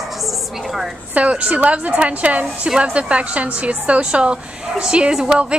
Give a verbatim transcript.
Just a sweetheart. So she loves attention. She yeah. loves affection. She is social. She is well behaved.